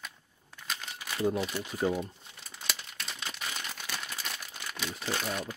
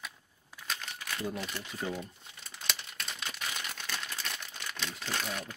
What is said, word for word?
for the nozzle to go on. Just take that out of the